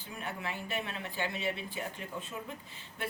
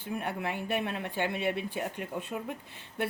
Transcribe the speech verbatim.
المسلمين اجمعين. دايما لما تعملي يا بنتي اكلك او شربك